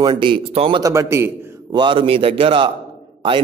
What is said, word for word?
వంటి స్తోమత బట్టి వారు మీ దగ్గర